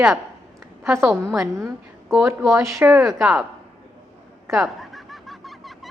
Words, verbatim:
แบบผสมเหมือน Ghost Watcher กับกับ